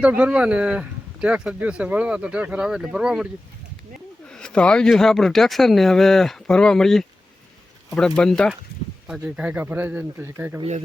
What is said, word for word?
તો ભરવા ને ટ્રેક્ટર દિવસે વળવા તો ટ્રેક્ટર આવે એટલે ભરવા મળીએ. તો આવી ગયું છે આપણું ટ્રેક્ટર ને હવે ભરવા મળીએ આપણે બનતા બાકી કાંઈ કા ભરાઈ જાય ને પછી કાંઈ કા